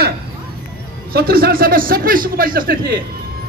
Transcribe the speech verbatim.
सत्तरी सालसम्म सबै सुकुमाई जस्तै थिए।